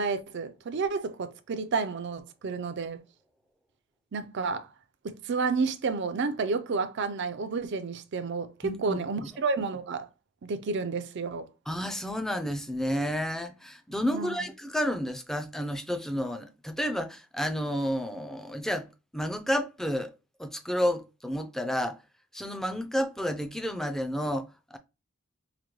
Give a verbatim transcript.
えず、とりあえずこう作りたいものを作るので、なんか器にしても、なんかよくわかんないオブジェにしても、結構ね、面白いものができるんですよ。ああ、そうなんですね。どのぐらいうん。かかるんですかあの、一つの、例えば、あの、じゃあ、マグカップを作ろうと思ったら、そのマグカップができるまでの